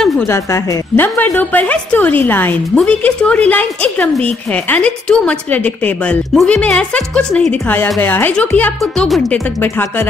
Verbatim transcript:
हो जाता है। नंबर दो पर है स्टोरी लाइन। मूवी की स्टोरी लाइन एकदम वीक है and it's too much predictable. Movie में ऐसा कुछ नहीं दिखाया गया है जो कि आपको दो घंटे तक बैठाकर